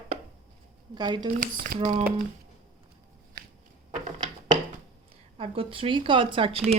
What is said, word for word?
guidance from, I've got three cards actually,